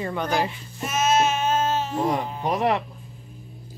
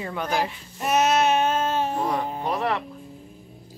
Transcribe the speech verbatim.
Your mother. Hold on, hold up.